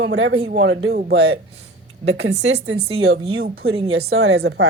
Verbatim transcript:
whatever he want to do, but the consistency of you putting your son as a priority